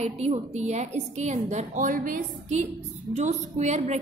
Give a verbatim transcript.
variety होती है इसके अंदर ऑलवेज की जो स्क्वायर ब्रैकेट